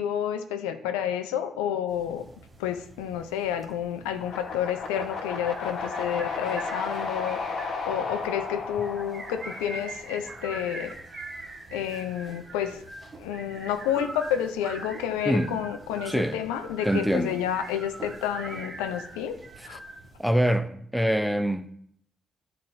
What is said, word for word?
motivo especial para eso o pues no sé, algún, algún factor externo que ella de pronto esté atravesando o, o crees que tú, que tú tienes este, eh, pues no culpa, pero sí algo que ver mm, con, con ese sí, tema de que pues, ella, ella esté tan, tan hostil. A ver, eh,